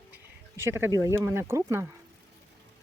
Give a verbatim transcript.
Ще така біла. Є в мене крупна,